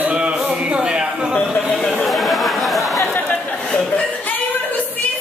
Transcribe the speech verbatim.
Uh, yeah.